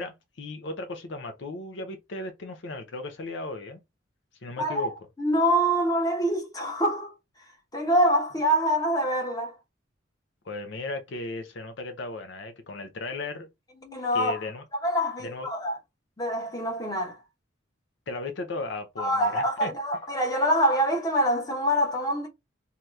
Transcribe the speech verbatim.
Ya, y otra cosita más, ¿tú ya viste Destino Final? Creo que salía hoy, ¿eh? Si no me Ay, equivoco. no, no la he visto. Tengo demasiadas ganas de verla. Pues mira que se nota que está buena, ¿eh? Que con el tráiler, Y no, que de nuevo, no me las de vi nuevo, todas de Destino Final. ¿te la viste toda? Ah, pues Todas, mira, o sea, yo, mira, yo no las había visto y me lancé un maratón un día